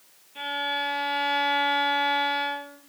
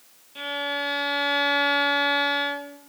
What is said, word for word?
(no speech)